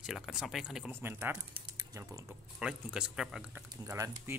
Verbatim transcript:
Silahkan sampaikan di kolom komentar. Jangan lupa untuk like juga subscribe agar tak ketinggalan video